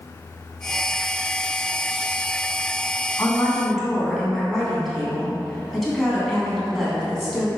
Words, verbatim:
Unlocking a drawer in my writing table, I took out a packet of lead that still